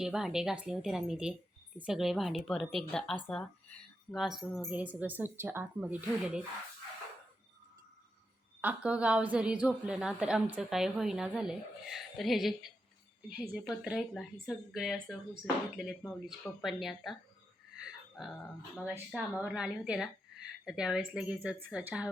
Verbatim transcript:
जे भांडे घासले होते ना मी ते ते सगळे भांडे परत एकदा असा घासून वगैरे सगळं स्वच्छ आतमध्ये ठेवलेले आहेत. अख्खं गाव जरी झोपलं ना तर आमचं काय होईना झालं आहे. तर हे जे हे जे पत्र आहेत ना हे सगळे असं पुसून घेतलेले आहेत माऊलीच्या पप्पांनी. आता मग अशी कामावरून आले होते ना तर त्यावेळेस लगेचच चहा